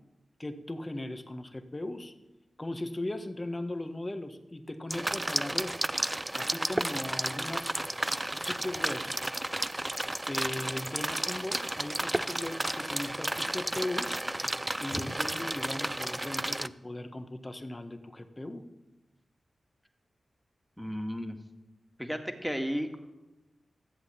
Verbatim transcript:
que tú generes con los G P Us, como si estuvieras entrenando los modelos y te conectas a la red, así como algunos sitios web que entrenan con vos, hay otros sitios web que conectas tu G P U y le dicen, digamos, a los rentas el poder computacional de tu G P U. Mm, fíjate que ahí